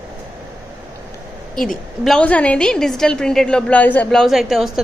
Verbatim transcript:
ఇది బ్లౌజ్ అనేది digital printed లో బ్లౌజ్ బ్లౌజ్ అయితే వస్తుంది.